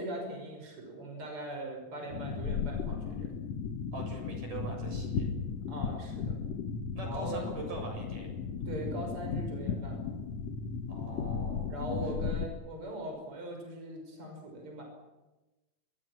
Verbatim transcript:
还挺硬实的，我们大概八点半九点半放学这样。哦，就是每天都有晚自习。啊，是的。那高三会不会更晚一点？对，高三是九点半。哦。然后我跟我跟我朋友就是相处的就蛮。